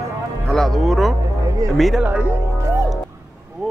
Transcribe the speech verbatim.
A la duro. Mírala ahí.